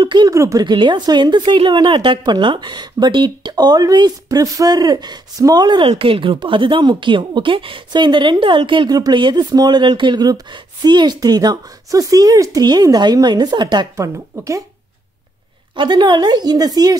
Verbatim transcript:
கீழ் குரூப் இருக்கு இல்லையா, ஸோ எந்த சைடில் வேணால் அட்டாக் பண்ணலாம். But it always prefer smaller alkyl group, அதுதான் முக்கியம். ஓகே, ஸோ இந்த ரெண்டு அல்கைல் குரூப்பில் எது smaller alkyl group? C H three தான். ஸோ சி ஹெச் த்ரீயை இந்த I மைனஸ் அட்டாக் பண்ணும். ஓகே, அதனால் இந்த சி ஹெச்